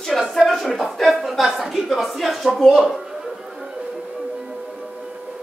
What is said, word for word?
של הסמל שמטפטף מהשקית ומסריח שבועות.